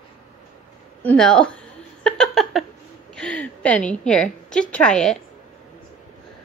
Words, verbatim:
No. Benny, here, just try it.